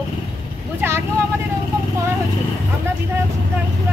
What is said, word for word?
বলছে আগেও আমাদের এরকম করা হয়েছিল, আমরা বিধায়ক সুধাংশু